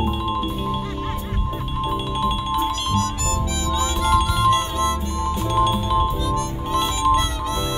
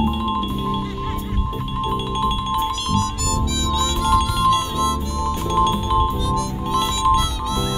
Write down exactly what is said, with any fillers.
(no speech)